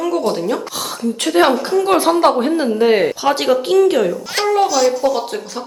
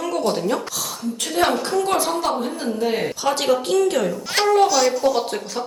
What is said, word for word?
거거든요? 하, 최대한 큰 걸 산다고 했는데 바지가 낑겨요. 컬러가 예뻐가지고 샀